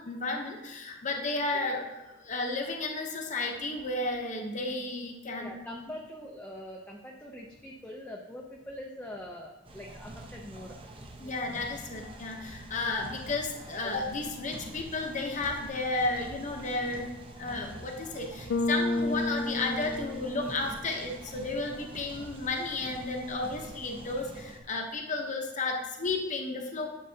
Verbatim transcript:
environment, but they are uh, living in a society where they Yeah, can. compared to uh, compared to rich people, uh, poor people is uh, like affected more. Yeah, that is it. Yeah, uh, because uh, these rich people, they have their, you know, their uh, what to say, some one or the other to look after it. So they will be paying money, and then obviously those uh, people will start sweeping the floor